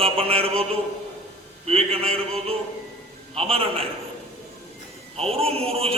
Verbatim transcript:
ಪ್ರತಾಪಣ್ಣ ಇರ್ಬೋದು, ವಿವೇಕಣ್ಣ ಇರ್ಬೋದು, ಅಮರಣ್ಣ ಇರ್ಬೋದು, ಅವರು ಮೂರು